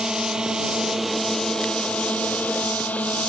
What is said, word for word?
(no speech)